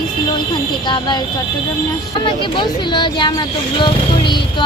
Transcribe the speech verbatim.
ছিল ওইখান থেকে আবার চট্টগ্রামে আসছে। আমাকে বলছিল যে আমরা তো ব্লগ করি, তো